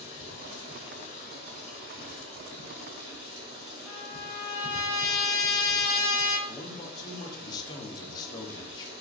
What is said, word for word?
Don't talk too much of the Stones at the Stone Age.